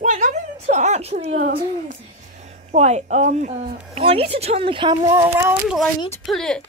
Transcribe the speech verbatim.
Wait, I need to actually, uh... Right, um... Uh, I need to turn the camera around, or I need to put it